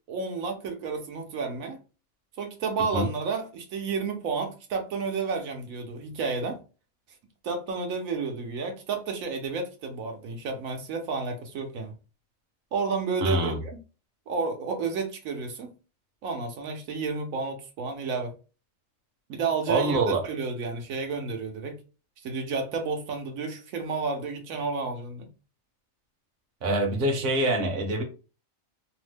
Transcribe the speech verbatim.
on ile kırk arası not verme. Son kitabı Hı hı. alanlara işte yirmi puan kitaptan ödev vereceğim diyordu hikayeden. Kitaptan ödev veriyordu güya. Kitap da şey edebiyat kitabı bu arada. İnşaat mühendisliğiyle falan alakası yok yani. Oradan bir ödev Hı. veriyor. O, o özet çıkarıyorsun. Ondan sonra işte yirmi puan otuz puan ilave. Bir de alacağı Allah yeri de Allah. söylüyordu yani şeye gönderiyor direkt. İşte diyor Caddebostan'da diyor şu firma var diyor gideceksin oradan alacaksın diyor. Ee, bir de şey yani edebi